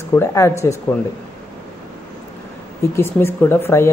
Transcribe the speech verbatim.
కూడా యాడ్ చేసుకోండి. ఈ కిస్మిస్ కూడా ఫ్రై